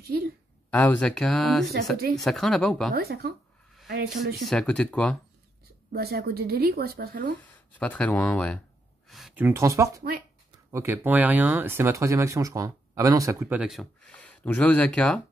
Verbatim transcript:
Ville. Ah, Osaka, plus, ça, ça craint là-bas ou pas? Ah ouais, ça craint. Allez, sur le C'est à côté de quoi? Bah, c'est à côté de Delhi, quoi, c'est pas très loin. C'est pas très loin, ouais. Tu me transportes? Ouais. Ok, pont aérien, c'est ma troisième action, je crois. Hein. Ah bah non, ça coûte pas d'action. Donc je vais à Osaka.